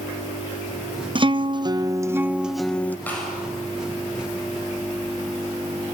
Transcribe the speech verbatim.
(no speech)